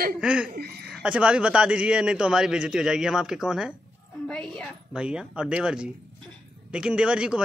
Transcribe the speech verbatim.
अच्छा भाभी बता दीजिए, नहीं तो हमारी बेइज्जती हो जाएगी। हम आपके कौन हैं? भैया। भैया और देवर जी। लेकिन देवर जी को